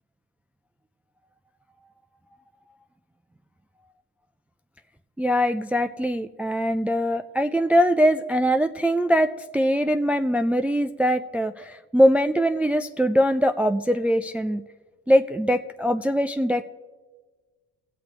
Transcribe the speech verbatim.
Yeah, exactly. And uh, I can tell there's another thing that stayed in my memory is that uh, moment when we just stood on the observation, like deck, observation deck